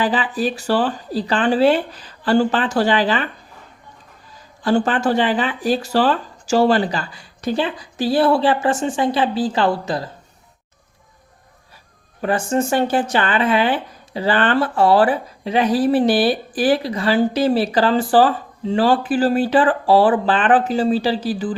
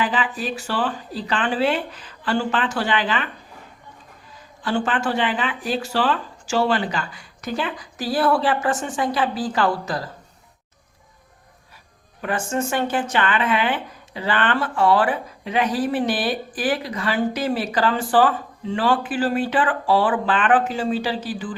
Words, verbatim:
जाएगा एक सौ इक्यानवे अनुपात हो जाएगा अनुपात हो जाएगा एक सौ चौवन का। ठीक है, तो ये हो गया प्रश्न संख्या बी का उत्तर। प्रश्न संख्या चार है, राम और रहीम ने एक घंटे में क्रमशः नौ किलोमीटर और बारह किलोमीटर की दूरी